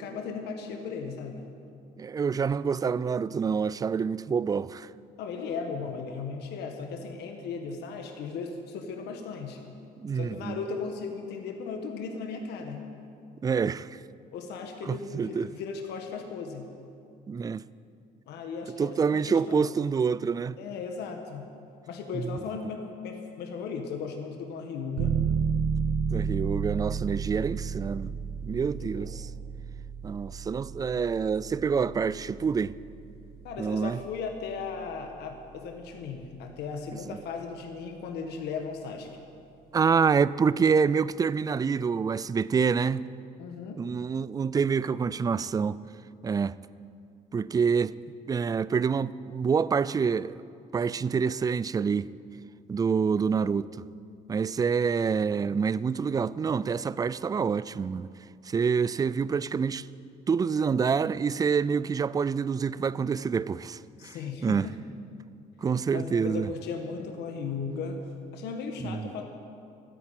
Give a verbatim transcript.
cai batendo empatia por ele, sabe? Eu já não gostava do Naruto, não. Eu achava ele muito bobão. Não, ele é bobão, ele realmente é. Só que assim, entre ele e o Sasuke, os dois sofreram bastante. Só que o Naruto eu consigo entender porque o Naruto grita na minha cara. É. O Sasuke ele vira de costas e faz pose. É. Aí, é totalmente oposto um do outro, né? É, exato. Mas tipo, eles não são meus favoritos. Eu gosto muito do clã Hyuga. Do Hyuga, nossa, o Neji era insano. Meu Deus. Nossa, não, é, você pegou a parte Shippuden? Cara, não, eu só né? fui até a, a, exatamente o Chunin. Até a segunda fase do Chunin, quando eles levam o Sasuke. Ah, é porque é meio que termina ali do S B T, né? Uhum. Não, não tem meio que a continuação. É, porque é, perdeu uma boa parte, parte interessante ali do, do Naruto. Mas é mas muito legal. Não, até essa parte estava ótima, mano. Você, você viu praticamente tudo desandar e você meio que já pode deduzir o que vai acontecer depois. Sim. É, com certeza. Mas eu curtia muito com a Hyuga. Achei meio chato pra